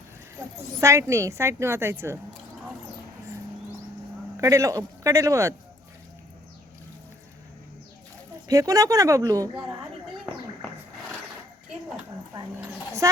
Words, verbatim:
साईडने साईडने वाचायचं. कडेला कडेला वत. फेकू नको ना बबलू.